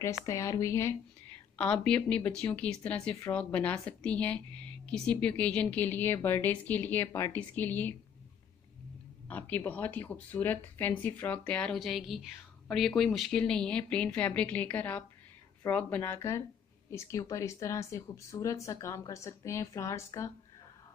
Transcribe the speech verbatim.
Dress तैयार हुई है। आप भी अपनी बच्चियों की इस तरह से फ़्रॉक बना सकती हैं किसी भी ओकेजन के लिए, बर्थडेज़ के लिए, पार्टीज़ के लिए। आपकी बहुत ही खूबसूरत फैंसी फ़्रॉक तैयार हो जाएगी और ये कोई मुश्किल नहीं है। प्लेन फैब्रिक लेकर आप फ़्रॉक बनाकर इसके ऊपर इस तरह से खूबसूरत सा काम कर सकते हैं फ्लावर्स का